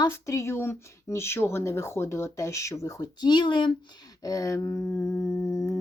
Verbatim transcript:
настрою, нічого не виходило те, що ви хотіли,